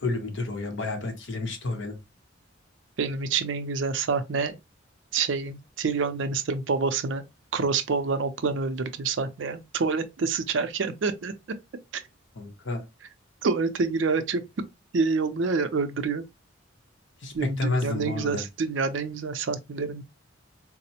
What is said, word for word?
bölümdür o ya. Bayağı bir etkilemişti o beni. Benim için en güzel sahne şeyin Tyrion Lannister'ın babasını crossbow'dan oklan öldürdüğü sahne ya. Tuvalette sıçarken Kanka tuvalete giriyor açıp diye yolluyor ya öldürüyor. hiç Dünyanın beklemezdim en bu güzel arada. dünyanın en güzel sahnelerin